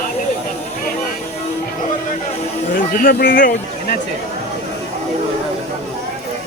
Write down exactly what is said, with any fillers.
சின்ன பிள்ளைங்க என்னாச்சு?